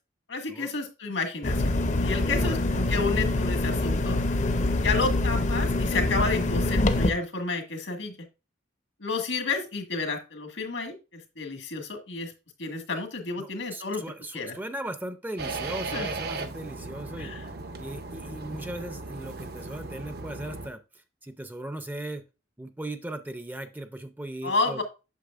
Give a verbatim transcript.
Ahora sí que eso es tu imaginación. Y el queso es que une todo ese asunto. Ya lo tapas y se acaba de cocer, pero ya en forma de quesadilla. Lo sirves y de verdad, te lo firmo ahí, es delicioso y es, pues, tiene, está nutritivo, tiene de todo lo que Sue- tú su- quieras. Suena bastante delicioso, ¿eh? Suena bastante delicioso y, y- y- y muchas veces lo que te sobra también le puede hacer hasta, si te sobró, no sé, un pollito a la teriyaki, le puedes echar un pollito, Todo.